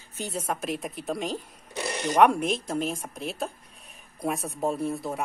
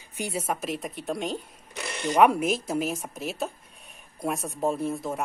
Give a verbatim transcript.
Fiz essa preta aqui também. Eu amei também essa preta. Com essas bolinhas douradas.